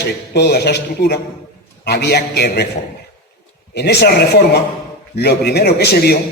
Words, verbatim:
toda esa estructura, había que reformar. En esa reforma, lo primero que se vio